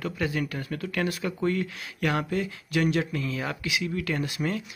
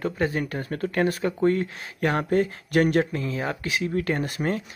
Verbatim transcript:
तो present tense में। तो टेंस का कोई यहाँ पे झंझट नहीं है, आप किसी भी टेंस में